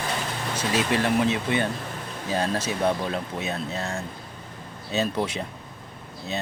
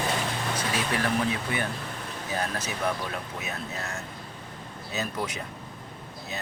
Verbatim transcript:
Silipin lang mo niyo po yan. Yan, nasa ibabaw lang po yan. Yan. Ayan po siya.